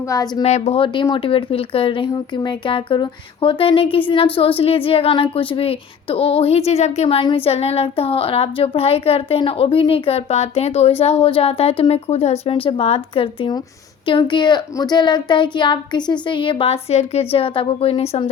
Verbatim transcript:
आज मैं बहुत डिमोटिवेट फील कर रही हूँ कि मैं क्या करूँ। होता है ना, किसी दिन आप सोच लीजिएगा ना कुछ भी, तो वही चीज़ आपके माइंड में चलने लगता है और आप जो पढ़ाई करते हैं ना वो भी नहीं कर पाते हैं, तो ऐसा हो जाता है। तो मैं खुद हस्बैंड से बात करती हूँ, क्योंकि मुझे लगता है कि आप किसी से ये बात शेयर कीजिएगा तो आपको कोई नहीं समझा